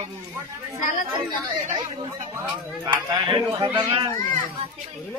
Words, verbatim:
Kata